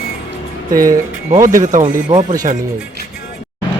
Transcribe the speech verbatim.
ਤੇ ਬਹੁਤ ਦਿੱਕਤ ਆਉਂਦੀ, ਬਹੁਤ ਪਰੇਸ਼ਾਨੀ ਹੈ ਜੀ।